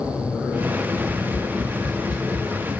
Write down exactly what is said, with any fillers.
(no speech)